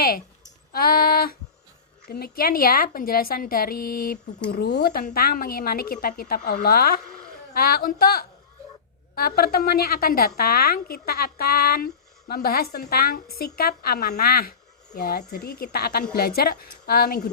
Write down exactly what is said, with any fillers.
Oke, uh, demikian ya penjelasan dari Bu Guru tentang mengimani kitab-kitab Allah. Uh, untuk uh, pertemuan yang akan datang, kita akan membahas tentang sikap amanah. Ya, jadi kita akan belajar uh, minggu